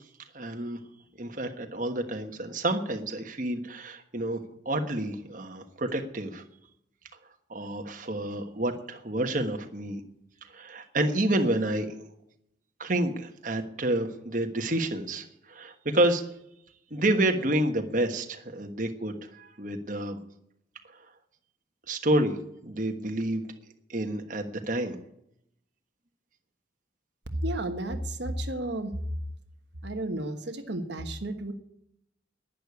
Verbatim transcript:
and in fact at all the times, and sometimes I feel, you know, oddly uh, protective of uh, what version of me. And even when I cringe at uh, their decisions, because they were doing the best uh, they could with the story they believed in at the time. Yeah, that's such a, I don't know, such a compassionate